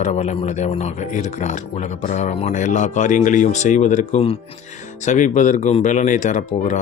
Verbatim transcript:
வல்லமையுள்ள தேவனாக இருக்கிறார். உலக பிரகாரமான எல்லா காரியங்களையும் செய்வதற்கும் சகிப்பதற்கும் பலனை தரப்போகிறார்.